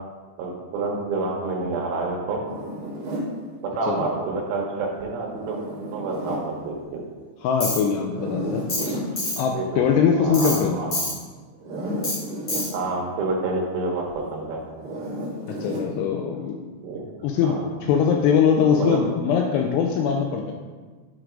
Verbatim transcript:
فالفرنسي ما أكون أجي أعرفه بتعمل كل كان شاهدها أنتم ما بتعمل كل हाँ कोई नहीं आपको बता दें आप टेबल टेनिस पसंद करते हो हाँ टेबल टेनिस मुझे बहुत पसंद है अच्छा अच्छा तो उसके छोटा सा टेबल होता है उसमें मतलब कंट्रोल से मारना पड़ता है